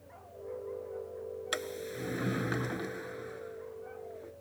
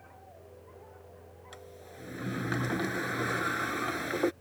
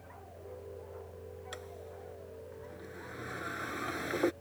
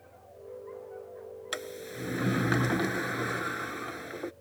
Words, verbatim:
(no speech)